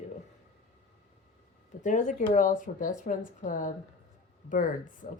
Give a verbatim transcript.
But there's a girls for Best Friends Club, birds, okay?